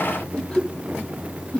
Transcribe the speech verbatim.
(no speech)